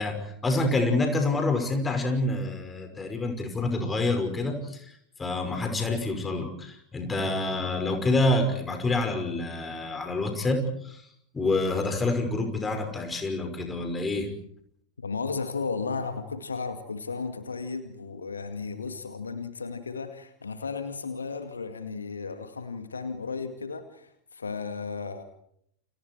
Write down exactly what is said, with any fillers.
اصلا كلمناك كذا مره، بس انت عشان آه، تقريبا تليفونك اتغير وكده، فما حدش عارف يوصل لك. انت لو كده ابعتولي على ال- على الواتساب، وهدخلك الجروب بتاعنا بتاع الشله وكده، ولا ايه؟ لا مؤاخذة يا اخويا، والله انا ما كنتش اعرف. كل سنة وانت طيب، ويعني بص عقبال مية سنة كده. انا فعلا لسه مغير يعني الرقم بتاعي من قريب كده. ف